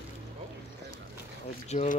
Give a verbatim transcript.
Let's Joe.